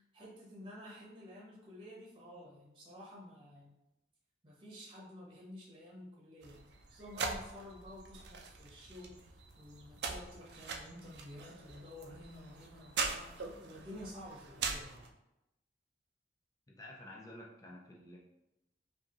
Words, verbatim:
حتة إن أنا أحن لأيام الكلية دي فأه يعني بصراحة ما مفيش حد ما بيحنش لأيام الكلية، خصوصا بعد ما تتخرج بقى وتفتح في الشغل ومحتاج تروح تعمل انترفيوهات وتدور هنا وهنا وبتاع، بتبقى الدنيا صعبة في الكلية. انت عارف، انا عايز اقول لك، انا في